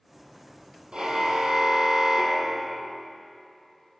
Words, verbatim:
(no speech)